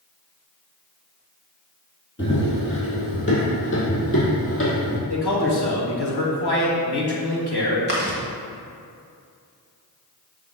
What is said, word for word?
They called her so because of her quiet, matronly care